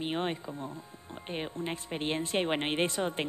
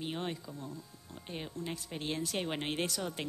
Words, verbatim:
mío es como eh, una experiencia y bueno, y de eso tengo